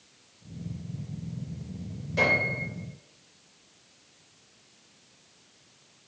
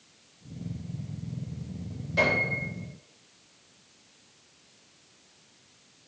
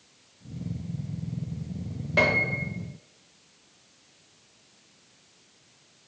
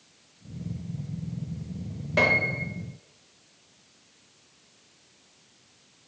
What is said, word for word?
(no speech)